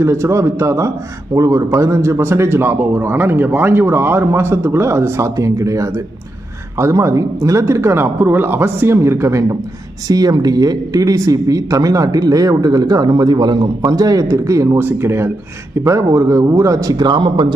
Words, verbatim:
லட்ச ரூபா விற்றா தான் உங்களுக்கு ஒரு பதினஞ்சு பர்சன்டேஜ் லாபம் வரும். ஆனால் நீங்கள் வாங்கி ஒரு ஆறு மாதத்துக்குள்ளே அது சாத்தியம் கிடையாது. அது மாதிரி நிலத்திற்கான அப்ரூவல் அவசியம் இருக்க வேண்டும். சிஎம்டிஏ டிடிசிபி தமிழ்நாட்டில் லே அவுட்டுகளுக்கு அனுமதி வழங்கும். பஞ்சாயத்திற்கு என்ஓசி கிடையாது. இப்போ ஒரு ஊராட்சி கிராம பஞ்சாயத்து